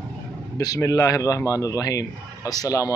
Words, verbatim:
बिस्मिल्लाहिर्रहमानिर्रहीम। अस्सलाम